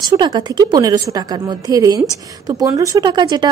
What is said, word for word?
আটশো টাকা থেকে পনেরোশো টাকার মধ্যে রেঞ্জ। তো পনেরোশো টাকা যেটা